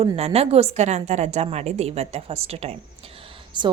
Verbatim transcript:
ನನಗೋಸ್ಕರ ಅಂತ ರಜಾ ಮಾಡಿದ್ದು ಇವತ್ತೇ ಫಸ್ಟ್ ಟೈಮ್. ಸೊ